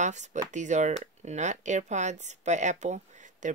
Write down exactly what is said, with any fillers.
But these are not AirPods by Apple. They're